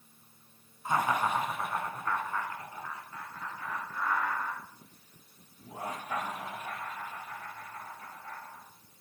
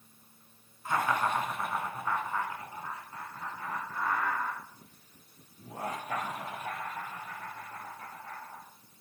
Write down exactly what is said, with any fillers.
(no speech)